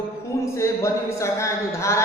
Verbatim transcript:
खून से बनी हुई शाखाएं जो धारा